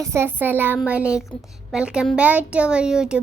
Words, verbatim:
Assalamualaikum. Welcome back to our YouTube